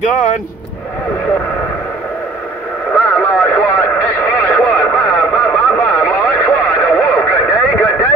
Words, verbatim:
Gone. Bye, Molly Squad. Hey, Molly Squad. Bye, bye, bye, bye, Molly Squad. Whoa, good day, good day.